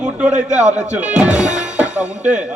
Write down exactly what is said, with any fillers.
గుడ్డోడైతే ఆరు లక్షలు ఉంటే